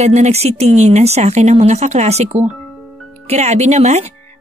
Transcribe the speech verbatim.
na nagsitingin na sa akin ang mga kaklase ko. Grabe naman,